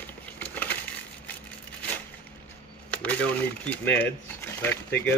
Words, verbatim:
We don't need to keep meds. I have to take out